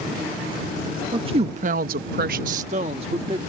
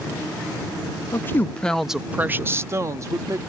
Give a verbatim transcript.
A few pounds of precious stones would make